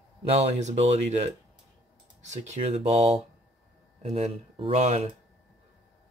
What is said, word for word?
not only his ability to secure the ball and then run